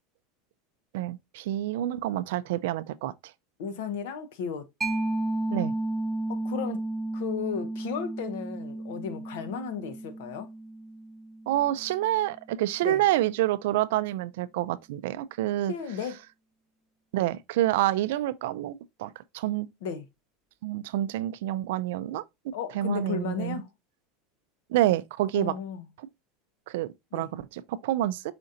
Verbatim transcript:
네. 비 오는 것만 잘 대비하면 될 것 같아요. 우산이랑 비옷. 네. 어 그러면 그 비 올 때는 어디 뭐 갈 만한 데 있을까요? 어 시내 이렇게 네. 실내 위주로 돌아다니면 될 것 같은데요. 그 실내? 네. 그 아 이름을 까먹었다. 그 전 네. 전 전쟁기념관이었나? 어 근데 대만에 볼 있는 만해요? 네. 거기 막 어. 퍼 그 뭐라 그러지? 퍼포먼스?